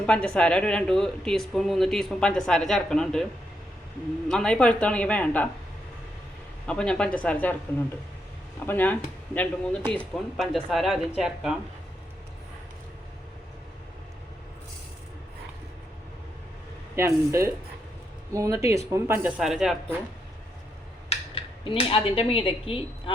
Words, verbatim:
പഞ്ചസാര ഒരു രണ്ട് ടീസ്പൂൺ മൂന്ന് ടീസ്പൂൺ പഞ്ചസാര ചേർക്കുന്നുണ്ട്. നന്നായി പഴുത്താണെങ്കിൽ വേണ്ട. അപ്പോൾ ഞാൻ പഞ്ചസാര ചേർക്കുന്നുണ്ട്. അപ്പോൾ ഞാൻ രണ്ട് മൂന്ന് ടീസ്പൂൺ പഞ്ചസാര ആദ്യം ചേർക്കാം. രണ്ട് മൂന്ന് ടീസ്പൂൺ പഞ്ചസാര ചേർത്തു. ഇനി അതിൻ്റെ മീതയ്ക്ക്